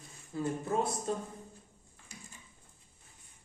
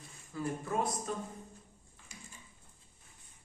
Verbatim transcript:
непросто.